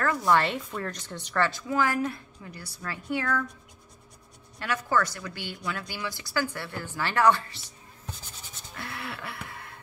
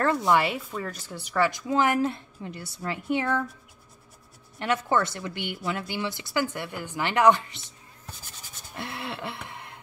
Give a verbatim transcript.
life, we are just going to scratch one. I'm going to do this one right here. And of course, it would be one of the most expensive. It is nine dollars.